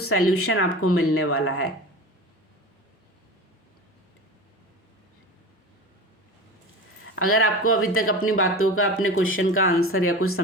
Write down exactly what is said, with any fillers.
Solution आपको मिलने वाला है। अगर आपको अभी तक अपनी बातों का, अपने क्वेश्चन का आंसर या कुछ